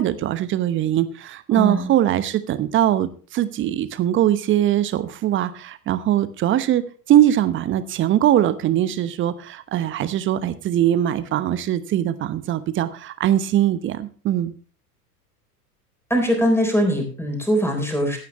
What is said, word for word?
的，主要是这个原因。那嗯。后来是等到自己存够一些首付啊，然后主要是经济上吧，那钱够了，肯定是说，哎，还是说，哎，自己买房是自己的房子哦，比较安心一点，嗯。但是刚才说你，嗯，租房的时候是